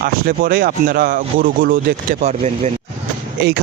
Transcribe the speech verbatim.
আসলে পরে আপনারা গরুগুলো দেখতে পারবেন। এই